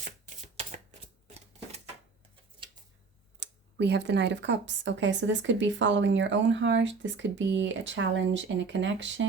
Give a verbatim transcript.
We have the Knight of Cups. Okay, so this could be following your own heart. This could be a challenge in a connection.